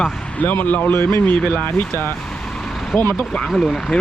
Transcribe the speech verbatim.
แล้วมันเราเลยไม่มีเวลาที่จะเพราะมันต้องขวางถนนนะ